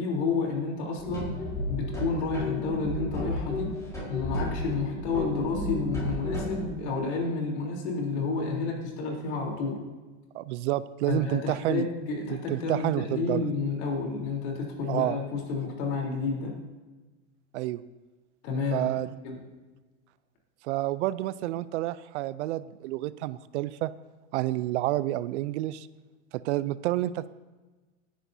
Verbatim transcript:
وهو ان انت اصلا بتكون رايح الدولة اللي انت رايحها دي معكش المحتوى الدراسي المناسب او العلم المناسب اللي هو يأهلك تشتغل فيها على طول. بالظبط، لازم يعني تمتحن هتحتاج ت- هتحتاج تمتحن تعمل تأهيل وتتدرب. من الاول ان انت تدخل بقى في اه، وسط المجتمع الجديد ده. ايوه. ف تمام كده. ف وبرضه مثلا لو انت رايح بلد لغتها مختلفة عن العربي او الانجليش، فانت مضطر ان انت